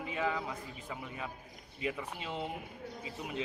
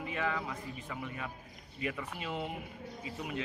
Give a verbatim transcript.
dia masih bisa melihat dia tersenyum, itu menjadi